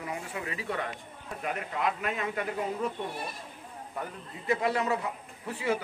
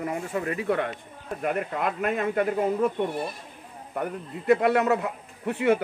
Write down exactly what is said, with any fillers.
আমাদের সব রেডি করা আছে। যাদের কার্ড নাই আমি তাদেরকে অনুরোধ করব, তাদের দিতে পারলে আমরা খুশি হতাম।